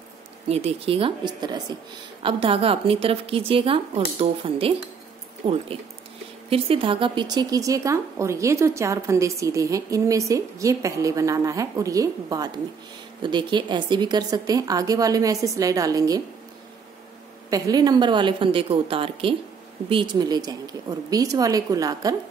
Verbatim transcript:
ये देखिएगा इस तरह से। अब धागा अपनी तरफ कीजिएगा और दो फंदे उल्टे, फिर से धागा पीछे कीजिएगा और ये जो चार फंदे सीधे हैं इनमें से ये पहले बनाना है और ये बाद में। तो देखिए ऐसे भी कर सकते हैं, आगे वाले में ऐसे सिलाई डालेंगे, पहले नंबर वाले फंदे को उतार के बीच में ले जाएंगे और बीच वाले को लाकर